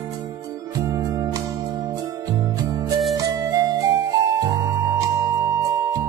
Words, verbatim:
(no speech)